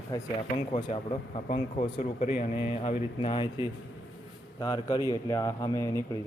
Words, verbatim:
ખાસી આ પંખો છે આપણો. આ પંખો શરૂ કરી અને આવી રીતના અહીંથી ધાર કરીએ એટલે આ સામે નીકળી